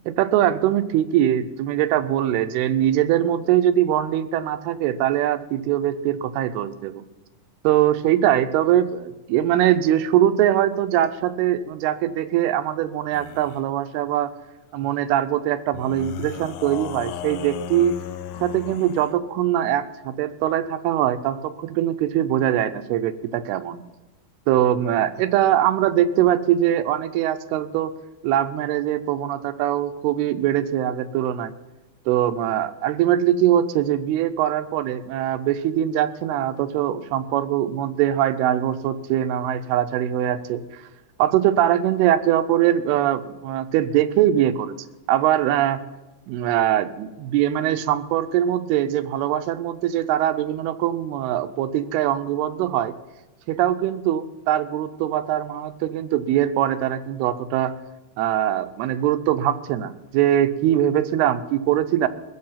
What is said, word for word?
এটা তো একদমই ঠিকই। তুমি যেটা বললে যে নিজেদের মধ্যেই যদি বন্ডিংটা না থাকে তাহলে আর তৃতীয় ব্যক্তির কথাই দোষ দেবো। তো সেইটাই। তবে এ মানে যে শুরুতে হয়তো যার সাথে, যাকে দেখে আমাদের মনে একটা ভালোবাসা বা মনে তার প্রতি একটা ভালো ইমপ্রেশন তৈরি হয়, সেই ব্যক্তির সাথে কিন্তু যতক্ষণ না এক ছাদের তলায় থাকা হয় ততক্ষণ কিন্তু কিছুই বোঝা যায় না সেই ব্যক্তিটা কেমন। তো উম, আহ, এটা আমরা দেখতে পাচ্ছি যে অনেকেই আজকাল তো লাভ ম্যারেজের প্রবণতাটাও খুবই বেড়েছে আগের তুলনায়। তো আলটিমেটলি কি হচ্ছে যে বিয়ে করার পরে আহ, বেশি দিন যাচ্ছে না, অথচ সম্পর্ক মধ্যে হয় ডাইভোর্স হচ্ছে, না হয় ছাড়াছাড়ি হয়ে যাচ্ছে। অথচ তারা কিন্তু একে অপরের আহ, আহ, কে দেখেই বিয়ে করেছে। আবার আহ, উম, আহ, বিয়ে মানে সম্পর্কের মধ্যে যে ভালোবাসার মধ্যে যে তারা বিভিন্ন রকম আহ, প্রতিজ্ঞায় অঙ্গিবদ্ধ হয়, সেটাও কিন্তু তার গুরুত্ব বা তার মাহাত্ম্য কিন্তু বিয়ের পরে তারা কিন্তু অতটা আহ মানে গুরুত্ব ভাবছে না যে কি ভেবেছিলাম কি করেছিলাম।